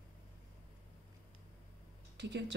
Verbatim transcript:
ठीक है।